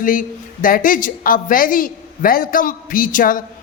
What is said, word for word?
that is a very welcome feature